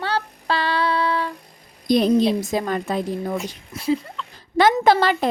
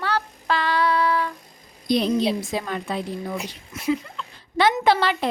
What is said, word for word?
ಅಪ್ಪ ಹೆಂಗೆ ಹಿಂಸೆ ಮಾಡ್ತಾ ಇದ್ದೀನಿ ನೋಡಿ ನನ್ನ ಟಮಾಟೆ